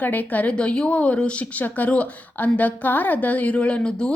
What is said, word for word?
ಕಡೆ ಕರೆದೊಯ್ಯುವವರು ಶಿಕ್ಷಕರು. ಅಂಧಕಾರದ ಇರುಳನ್ನು ದೂರ